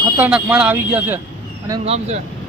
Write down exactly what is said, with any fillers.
ખતરનાક માણા આવી ગયા છે અને એનું નામ છે